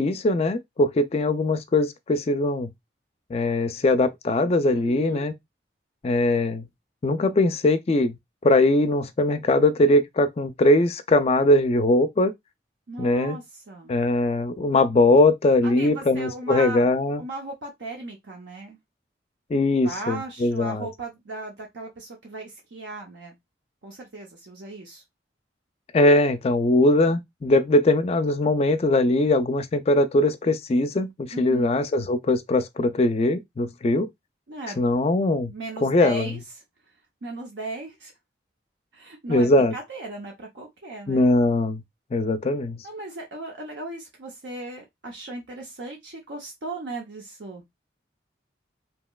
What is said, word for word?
Isso, né, porque tem algumas coisas que precisam, eh, ser adaptadas ali, né. Eh, nunca pensei que para ir num supermercado eu teria que estar com três camadas de roupa, né, Nossa. eh, uma bota ali Amigo, para você não é uma escorregar. uma roupa térmica, né. Isso, Embaixo, a exato. roupa da daquela pessoa que vai esquiar, né. Com certeza, você usa isso? É, então usa, de determinados momentos ali, algumas temperaturas precisa Uhum. utilizar essas roupas para se proteger do frio, É, senão menos congela, né. dez, menos dez, não é Exato. brincadeira, não é para qualquer, né. Não, exatamente. Não, mas é é legal isso que você achou interessante e gostou, né, disso.